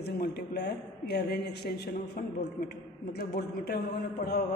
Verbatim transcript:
using multiplier या range extension of N voltmeter. मतलब voltmeter हम लोगों ने पढ़ा होगा